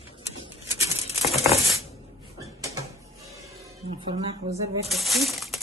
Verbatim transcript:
Infornar cosa vai aqui.